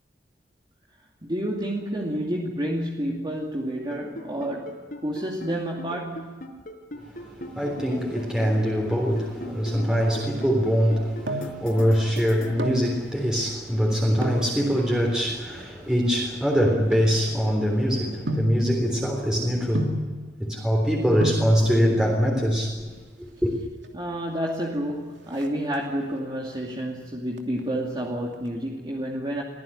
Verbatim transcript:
Do you think music brings people together or pushes them apart? I think it can do both. Sometimes people bond over shared music tastes, but sometimes people judge each other based on their music. The music itself is neutral. It's how people respond to it that matters. Uh, that's the true. I we had good conversations with people about music even when